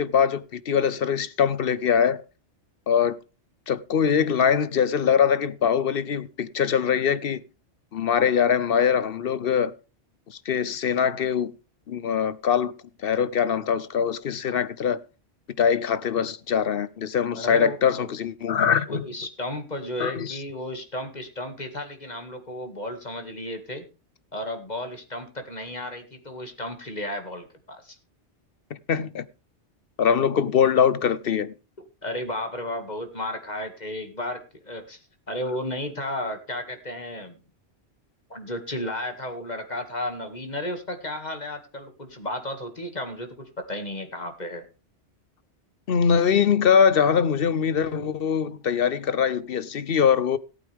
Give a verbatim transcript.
के बाद जो पीटी वाले सर स्टंप लेके आए और सबको एक लाइन जैसे लग रहा था कि बाहुबली की पिक्चर चल रही है कि मारे जा रहे हैं मायर हम लोग उसके सेना के अ, काल भैरव क्या नाम था उसका उसकी सेना की तरह पिटाई खाते बस जा रहे हैं जैसे हम साइड अरे एक्टर्स हो किसी मूवी में। वो स्टंप जो है कि वो स्टंप स्टंप ही था, लेकिन हम लोग को वो बॉल समझ लिए थे, और अब बॉल स्टंप तक नहीं आ रही थी तो वो स्टंप ही ले आए बॉल के पास। और हम लोग को बोल्ड आउट करती है। अरे बाप रे बाप, बहुत मार खाए थे एक बार। अ, अरे वो नहीं था, क्या कहते हैं, जो चिल्लाया था वो लड़का था नवीन। अरे उसका क्या हाल है आजकल? कुछ बात बात होती है क्या? मुझे तो कुछ पता ही नहीं है कहाँ पे है। नवीन का जहां तक मुझे उम्मीद है वो तैयारी कर रहा है यूपीएससी की और वो